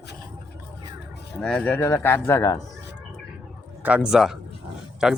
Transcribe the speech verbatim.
না, যেটা হলো কাগজা গাছ। কাগজা